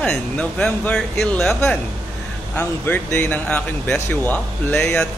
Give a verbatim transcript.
November eleven, ang birthday ng aking Beshiwap, Leia